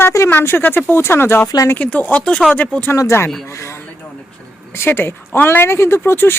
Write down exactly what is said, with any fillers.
তাড়াতাড়ি মানুষের কাছে পৌঁছানো যায়, অফলাইনে কিন্তু অত সহজে পৌঁছানো যায় না। সেটাই, অনলাইনে কিন্তু প্রচুর